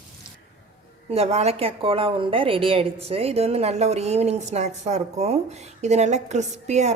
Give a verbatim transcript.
இந்த வாழைக்காய் கோலா உருண்டை ரெடி ஆகிடுச்சு. இது வந்து நல்ல ஒரு ஈவினிங் ஸ்நாக்ஸாக இருக்கும். இது நல்லா கிறிஸ்பியாக